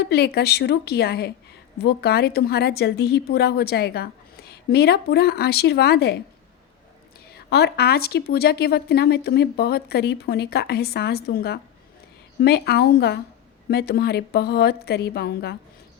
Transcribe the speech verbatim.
लेकर शुरू किया है वो कार्य तुम्हारा जल्दी ही पूरा हो जाएगा। मेरा पूरा आशीर्वाद है। और आज की पूजा के वक्त ना मैं तुम्हें बहुत करीब होने का एहसास दूंगा। मैं आऊँगा, मैं तुम्हारे बहुत करीब आऊँगा।